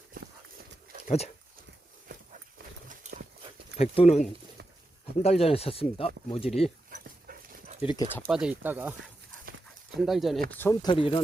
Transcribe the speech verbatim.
가자. 백두는 한 달 전에 섰습니다. 모질이 이렇게 자빠져 있다가 한 달 전에 솜털이 일어나